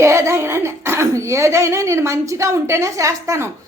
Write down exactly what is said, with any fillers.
ఏదైనా ఏదైనా నేను మంచిగా ఉంటేనే చేస్తాను.